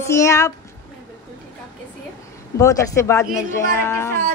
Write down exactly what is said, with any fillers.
कैसी हैं आप? मैं बिल्कुल ठीक, आप कैसी हैं? बहुत अरसे बाद मिल रहे हैं।